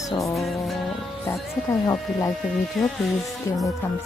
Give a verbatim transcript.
So that's it. I hope you like the video. Please give me a thumbs